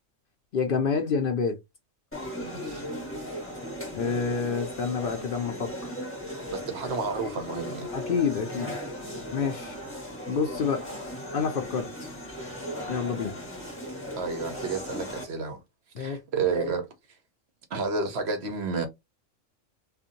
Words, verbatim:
يا جماد يا نبات. آه، استنى بقى كده اما افكر. بس تبقى حاجة معروفة المهم. اكيد اكيد. ماشي. بص بقى، انا فكرت. يلا بينا. طيب هبتدي أسألك أسئلة أهو. آه، هل الحاجة دي م-